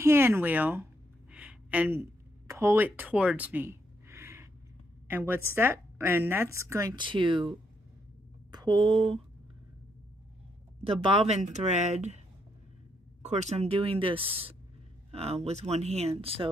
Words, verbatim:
hand wheel and pull it towards me. And what's that? And that's going to pull the bobbin thread. Of course, I'm doing this uh, with one hand, so